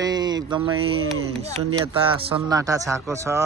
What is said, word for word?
एकदमै शून्यता सन्नाटा छाएको छ।